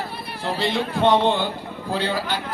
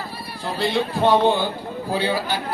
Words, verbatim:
So we look forward for your